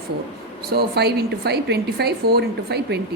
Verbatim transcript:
four. So five into five, twenty-five, four into five, twenty.